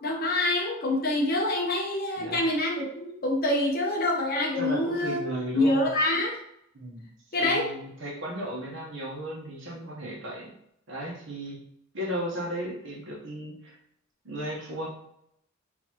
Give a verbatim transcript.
Đâu có ai, cũng tùy chứ, em thấy Thế á? trai miền Nam cũng cũng tùy chứ đâu phải ai Chắc là cũng, cũng ơ, tùy người, đúng nhiều không? đâu ta. Ừm, Cái đấy mình thấy quán nhậu ở miền Nam nhiều hơn thì chắc có thể vậy. Đấy, thì biết đâu ra đấy tìm được, ừm, người phù hợp.